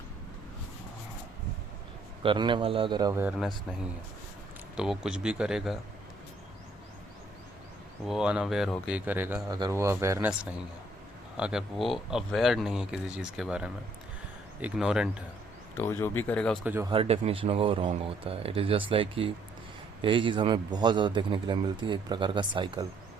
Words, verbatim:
करने वाला अगर अवेयरनेस नहीं है तो वो कुछ भी करेगा, वो अनअवेयर होके ही करेगा। अगर वो अवेयरनेस नहीं है, अगर वो अवेयर नहीं है किसी चीज़ के बारे में, इग्नोरेंट है, तो जो भी करेगा उसका जो हर डेफिनेशन होगा वो रॉन्ग होता है। इट इज़ जस्ट लाइक कि यही चीज़ हमें बहुत ज़्यादा देखने के लिए मिलती है, एक प्रकार का साइकिल।